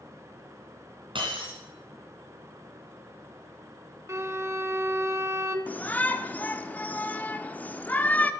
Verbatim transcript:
(no speech)